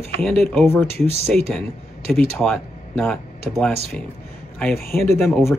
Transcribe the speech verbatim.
handed over to Satan to be taught not to blaspheme. I have handed them over